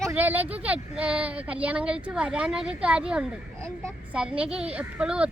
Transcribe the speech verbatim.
പുഴയിലേക്ക് കല്യാണം കഴിച്ച് വരാനൊരു കാര്യമുണ്ട്. ശരണ്യക്ക് എപ്പോഴും